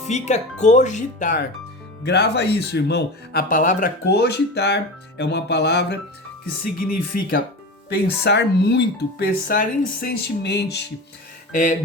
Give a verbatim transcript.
significa cogitar. Grava isso, irmão. A palavra cogitar é uma palavra que significa pensar muito, pensar incessantemente, é,